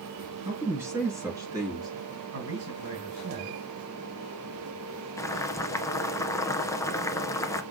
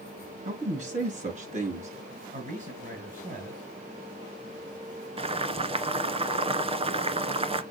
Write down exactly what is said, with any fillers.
How can you say such things? A recent writer said...